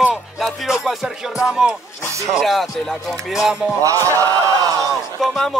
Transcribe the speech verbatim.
La tiro cual Sergio Ramos. Mentira, te la convidamos. Wow. Tomamos